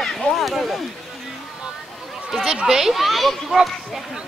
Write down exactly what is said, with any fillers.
Is it bait?